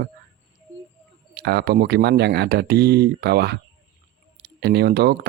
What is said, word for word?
uh, pemukiman yang ada di bawah. Ini untuk